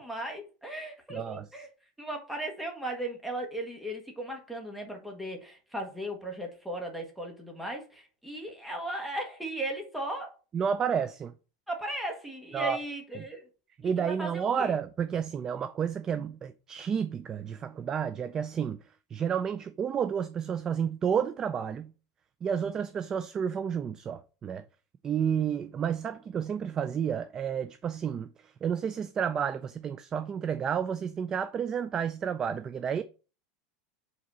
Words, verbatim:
mais. Nossa. Não apareceu mais. Ela, ele, eles ficam marcando, né, para poder fazer o projeto fora da escola e tudo mais. E ela e ele só Não aparece. não aparece. E Nossa. aí, eh, E que que vai daí, na fazer o quê? hora, porque assim, né, uma coisa que é é típica de faculdade é que, assim, geralmente uma ou duas pessoas fazem todo o trabalho e as outras pessoas surfam junto só, né? E, mas sabe o que que eu sempre fazia? É tipo assim, eu não sei se esse trabalho você tem que só que entregar ou vocês têm que apresentar esse trabalho, porque daí